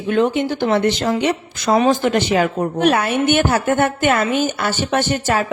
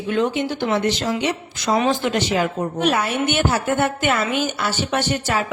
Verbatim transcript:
এগুলোও কিন্তু তোমাদের সঙ্গে সমস্তটা শেয়ার করব। লাইন দিয়ে থাকতে থাকতে আমি আশেপাশে চার